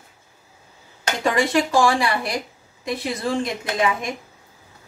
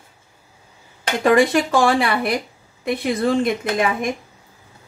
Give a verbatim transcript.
हे थोडेसे कॉर्न आहेत ते शिजवून घेतलेले आहेत.